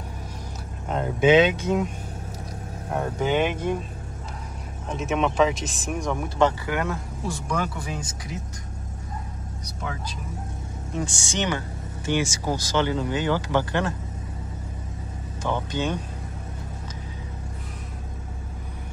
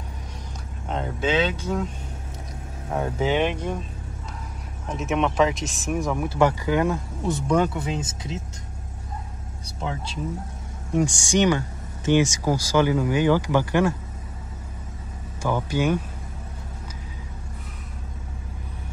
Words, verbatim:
Airbag. Airbag. Ali tem uma parte cinza, ó, muito bacana. Os bancos vem escrito Sportinho. Em cima tem esse console no meio, ó, que bacana. Top, hein?